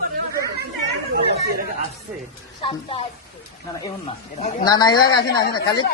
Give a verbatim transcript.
না না এখন না না না এর আগে আসেন আসেন খালি